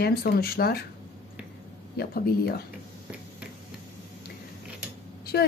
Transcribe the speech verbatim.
sonuçlar yapabiliyor. Şöyle